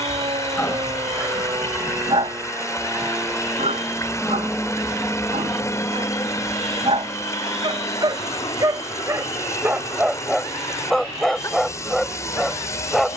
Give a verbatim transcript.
(no speech)